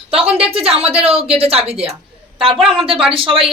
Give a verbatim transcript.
তখন দেখছি যে আমাদেরও গেটে চাবি দেয়া। তারপর আমাদের বাড়ির সবাই